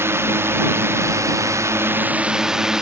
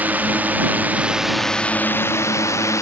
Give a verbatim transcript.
(no speech)